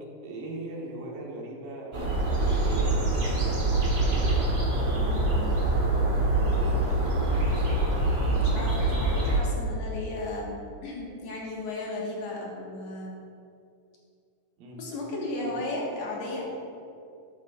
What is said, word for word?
ايه هي الهواية الغريبة؟ مش عارفة بصراحة، مش حاسة إن أنا ليّا يعني هواية غريبة أو بُص، ممكن هي هواية عادية